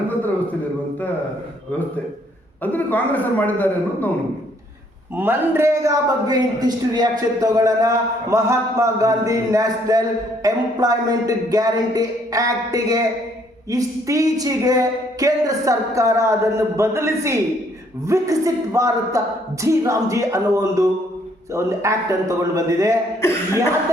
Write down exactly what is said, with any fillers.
ರಣತಂತ್ರ ವ್ಯವಸ್ಥೆಯಲ್ಲಿರುವಂಥ ವ್ಯವಸ್ಥೆ ಅದನ್ನು ಕಾಂಗ್ರೆಸ್ ಮಾಡಿದ್ದಾರೆ ಅನ್ನೋದು ನಾವು ನಂಬಿಕೆ. ಮನ್ರೇಗಾ ಬಗ್ಗೆ ಇಂತಿಷ್ಟು ರಿಯಾಕ್ಷನ್ ತಗೊಳ್ಳೋಣ. Mahatma Gandhi national employment guarantee ಆಕ್ಟ್ಗೆ ಇತ್ತೀಚೆಗೆ ಕೇಂದ್ರ ಸರ್ಕಾರ ಅದನ್ನು ಬದಲಿಸಿ ವಿಕಸಿತ್ ಭಾರತ ಜಿ ರಾಮ್ಜಿ ಅನ್ನೋ ಒಂದು ಒಂದು ಆಕ್ಟ್ ಅನ್ನು ತಗೊಂಡು ಬಂದಿದೆ.